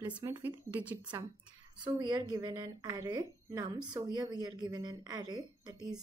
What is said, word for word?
replacement with digit sum. So we are given an array num. So here we are given an array, that is